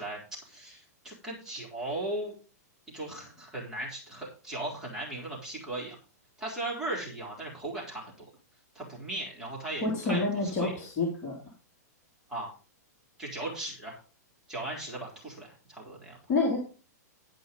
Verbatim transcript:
来，就跟嚼一种很很难很嚼很难名状的皮革一样。它虽然味儿是一样，但是口感差很多。它不面，然后它也我它也前面在嚼不脆皮革，啊，就嚼纸，嚼完纸再把它吐出来，差不多这样。那